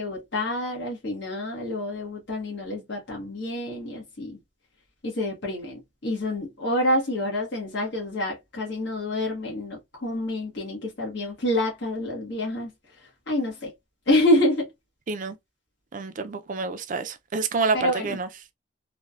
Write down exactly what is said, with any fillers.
debutar al final o debutan y no les va tan bien y así. Y se deprimen. Y son horas y horas de ensayos, o sea, casi no duermen, no comen, tienen que estar bien flacas las viejas. Ay, no sé. Y no, a mí tampoco me gusta eso. Esa es como la Pero parte que bueno, no.